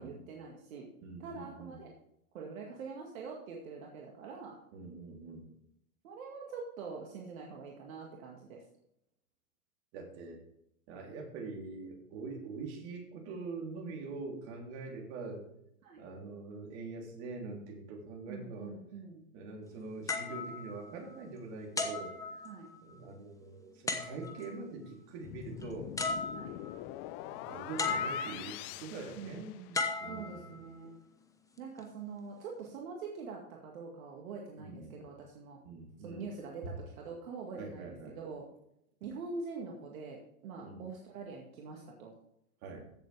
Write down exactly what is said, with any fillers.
言ってないし、うん、ただあくまでこれぐらい稼げましたよって言ってるだけだから、うんうんうん、これはちょっと信じない方がいいかなって感じです。だってやっぱりおい、おいしいことのみを考えれば、はい、あの円安でなんてことを考えるのは、うんうん、その心情的には分からないでもないけど、はい、あのその背景までじっくり見ると、はい、どうかなっていうことだよね。そうですね。なんかそのちょっとその時期だったかどうかは覚えてないんですけど、私も、うん、そのニュースが出た時かどうかも覚えてないんですけど、はいはいはい、日本人の子で、まあ、オーストラリアに来ましたと。はい